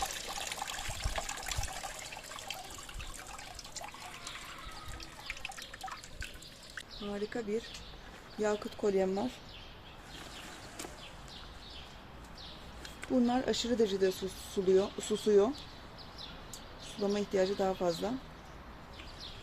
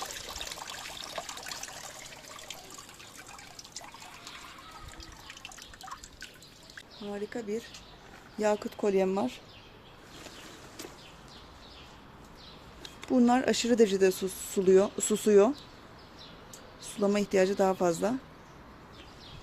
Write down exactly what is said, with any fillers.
Harika bir yakut kolyem var. Bunlar aşırı derecede suluyor, susuyor. Sulama ihtiyacı daha fazla.